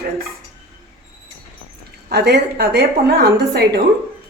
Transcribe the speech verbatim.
friends அதே அதே போல் அந்த சைடும்